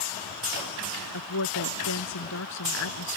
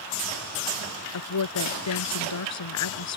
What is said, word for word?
of work out dancing, boxing, atmosphere.